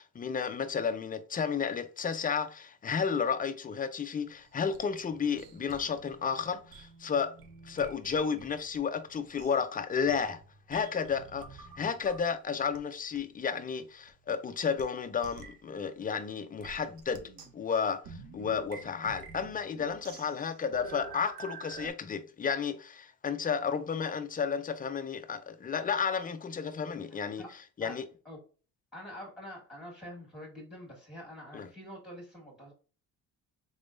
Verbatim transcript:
من مثلًا من الثامنة إلى التاسعة هل رأيت هاتفي؟ هل قمت ب بنشاط آخر؟ ف فأجاوب نفسي وأكتب في الورقة لا، هكذا أ هكذا أجعل نفسي يعني أ أتابع نظام آآ يعني محدد و و وفعّال. أما إذا لم تفعل هكذا فعقلك سيكذب، يعني أنت ربما أنت لن تفهمني أ لا لا أعلم إن كنت تفهمني، يعني لأ، أ يعني أو أنا أ أنا أنا فاهم حضرتك جدًا، بس هي أنا أنا إمم، في نقطة لسه ما قُلتها